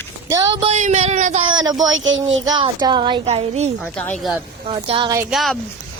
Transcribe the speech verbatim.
Diba boy, meron na tayo ano boy, kay Nika, tsaka kay Kyrie. O, tsaka kay Gab. O, tsaka kay Gab.